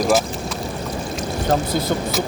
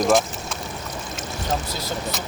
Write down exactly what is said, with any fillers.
Diba? Siyang si Suksuk.